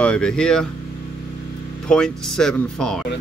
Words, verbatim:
Over here, zero point seven five.